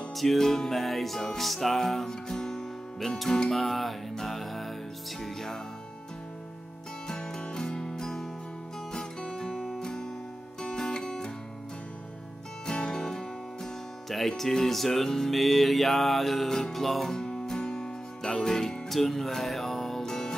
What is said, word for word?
dat je mij zag staan, ben toen maar naar huis gegaan. Tijd is een meerjarenplan, daar weten wij al.